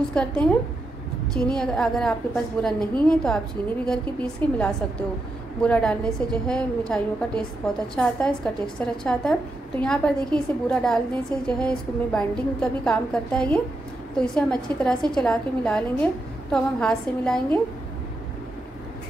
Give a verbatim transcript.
Use करते हैं। चीनी अगर अगर आपके पास बूरा नहीं है तो आप चीनी भी घर की पीस के मिला सकते हो। बूरा डालने से जो है मिठाइयों का टेस्ट बहुत अच्छा आता है, इसका टेक्सचर अच्छा आता है। तो यहाँ पर देखिए इसे बूरा डालने से जो है इसको में बाइंडिंग का भी काम करता है ये। तो इसे हम अच्छी तरह से चला के मिला लेंगे। तो अब हम हाथ से मिलाएंगे।